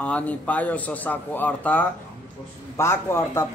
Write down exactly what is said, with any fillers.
अनि पायो ससाको अर्थ पाको अर्थ